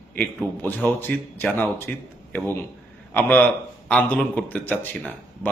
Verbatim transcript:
একটু বোঝা উচিত, জানা উচিত, এবং আমরা আন্দোলন করতে চাচ্ছি না।